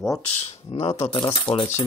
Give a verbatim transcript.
Watch. No to teraz polecimy